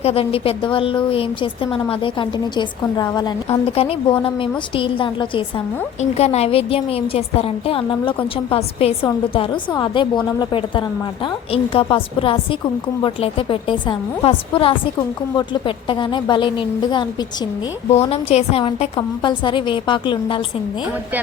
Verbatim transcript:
కదండి పెద్దవాళ్ళు ఏం చేస్తే మనం అదే కంటిన్యూ చేసుకొని రావాలని, అందుకని బోనం మేము స్టీల్ దాంట్లో చేసాము. ఇంకా నైవేద్యం ఏం చేస్తారంటే అన్నంలో కొంచెం పసుపు వేసి వండుతారు, సో అదే బోనంలో పెడతారనమాట. ఇంకా పసుపు రాసి కుంకుమ బొట్లు అయితే పెట్టేశాము. పసుపు రాసి కుంకుమ బొట్లు పెట్టగానే భలే నిండుగా అనిపించింది. బోనం చేసామంటే కంపల్సరీ వేపాకులు ఉండాల్సిందే.